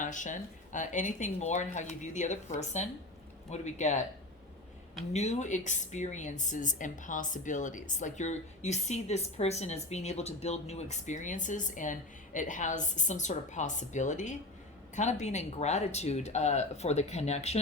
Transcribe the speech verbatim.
Uh, anything more in how you view the other person? What do we get? New experiences and possibilities. Like you're, you see this person as being able to build new experiences, and it has some sort of possibility. Kind of being in gratitude uh, for the connection.